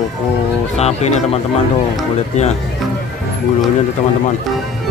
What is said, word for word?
Oh, sapi ini teman-teman tuh kulitnya, bulunya tuh teman-teman.